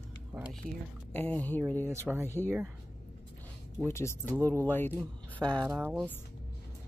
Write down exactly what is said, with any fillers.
right here. And here it is right here, which is the little lady, five dollars.